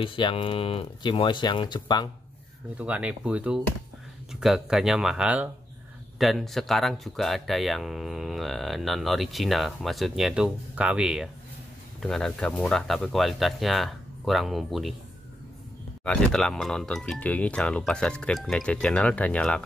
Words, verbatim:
Yang Cimoes yang Jepang itu kanebo itu juga harganya mahal, dan sekarang juga ada yang non original, maksudnya itu K W ya, dengan harga murah tapi kualitasnya kurang mumpuni. Terima kasih telah menonton video ini, jangan lupa subscribe Kineja Channel dan nyalakan